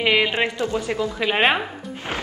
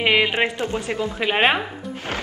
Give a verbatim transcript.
El resto pues se congelará.